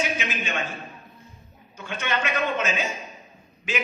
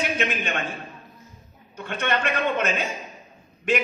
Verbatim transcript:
જમીન લેવાની તો ખર્ચો આપણે કરવો પડે ને.